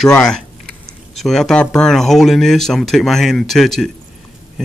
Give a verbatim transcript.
dry. So after I burn a hole in this, I'm gonna take my hand and touch it.